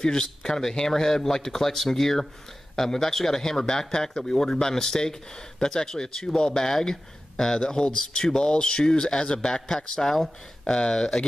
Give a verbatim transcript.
if you're just kind of a hammerhead, like to collect some gear, um, we've actually got a hammer backpack that we ordered by mistake. That's actually a two ball bag uh, that holds two balls, shoes as a backpack style. Uh, again,